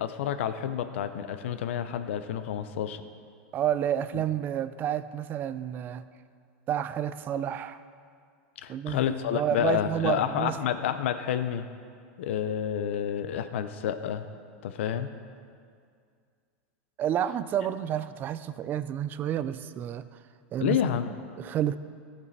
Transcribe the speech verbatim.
اتفرج على الحقبه بتاعت من ألفين وثمانية لحد ألفين وخمستاشر. اه، اللي هي افلام بتاعت مثلا بتاع خالد صالح والناس دي، خالد اللي صالح هو الرئيس بقى، عمر أح- الناس. احمد احمد حلمي، آه، احمد السقا، انت فاهم. لا، احمد سقا برضه مش عارف، كنت بحسه فقيع زمان شويه بس. آه، آه، ليه يا مثلا عم؟ خالد